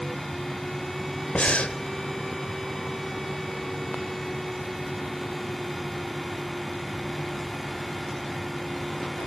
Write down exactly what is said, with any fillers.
(no speech)